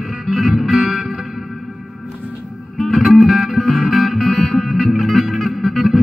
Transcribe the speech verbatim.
(no speech)